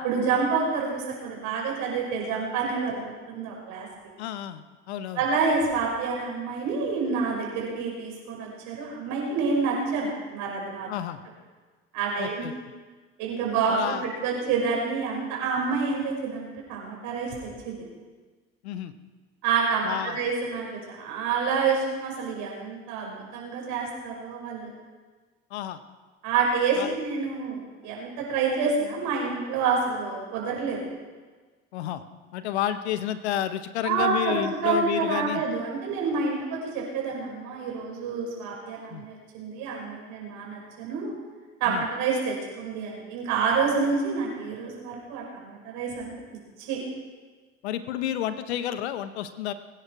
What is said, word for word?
అప్పుడు జంప్ అవుతారు చూసారు కదా! బాగా చదివితే జంప్ అనేది ఒకటుంటుంది ఒక క్లాస్‌కి. ఆ! ఆ! అవునవును. అలా ఈ స్వాతి అనే అమ్మాయిని నా దగ్గరికి తీసుకొనొచ్చారు. ఆ అమ్మాయికి నేను నచ్చాను. మరది నా ఆహా! అదృష్టం. ఆ ఓకే. టైంలో. ఓకే. ఇంకా బాక్స్ అలా పట్టుకొచ్చేదాన్ని అంతా ఆ అమ్మాయి ఏం తెచ్చేదంటే టమాటా రైస్ తెచ్చేది. హుహు. ఆ టమాటా ఆ! రైస్ నాకు చాలా ఇష్టం అసలు ఎంత అద్భుతంగా చేస్తారో వాళ్ళు. ఆహా! ఆ టేస్ట్ ఆహ్, నేను ఎంత ట్రై చేసినా మా ఇంట్లో అసలు కుదరలేదు. ఓహో! అంటే వాళ్ళు చేసినంత ఆ! రుచికరంగా మీరు ఇంట్లో రుచికరంగా మీరు గాని రాలేదు. అంటే నేను మా ఇంటికొచ్చి చెప్పేదాన్ని, "అమ్మ ఈరోజు స్వాతి అనే హ్మ్. అమ్మాయి వచ్చింది. ఆ అమ్మాయికి నేను బా నచ్చాను. హ్మ్. టమాటా రైస్ తెచ్చుకుంది" అని. ఇంకా ఆ రోజు నుంచి నాకు ఈ రోజు వరకు ఆ టమాటా రైస్ అంటే పిచ్చి. మరిప్పుడు మీరు వంట చేయగలరా? వంటొస్తుందా?